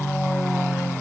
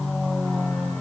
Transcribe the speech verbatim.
(no speech)